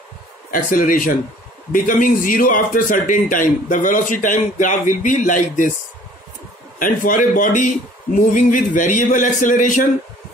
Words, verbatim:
acceleration becoming zero after certain time. The velocity time graph will be like this. And for a body moving with variable acceleration,